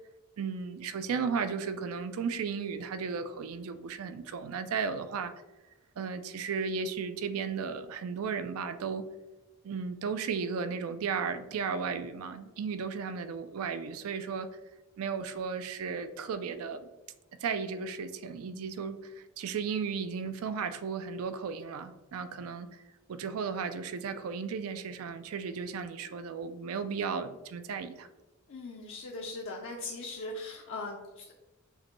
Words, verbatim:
嗯，首先的话就是可能中式英语它这个口音就不是很重，那再有的话，呃，其实也许这边的很多人吧，都嗯，都是一个那种第二第二外语嘛，英语都是他们的外语，所以说没有说是特别的在意这个事情，以及就其实英语已经分化出很多口音了，那可能我之后的话就是在口音这件事上，确实就像你说的，我没有必要这么在意它。嗯，是的，是的。那其实，呃